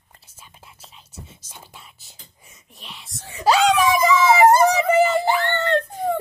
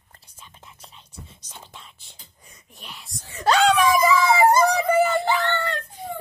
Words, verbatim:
I'm gonna sabotage later. Sabotage. Yes. Oh my God!